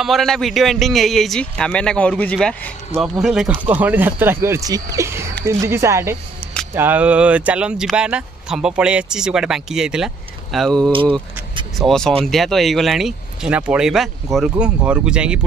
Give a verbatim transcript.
आमर ना video ending हो आम ना घर को जावा बबुल देख कौन यात्रा करती साढ़े चलो जा ना थंब पलि आसी कड़े बांकी जाइला आ संध्या तो हो गला ना पलैबा घर को घर को जाइए।